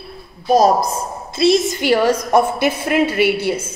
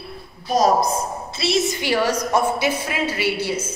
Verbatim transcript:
bobs, three spheres of different radius.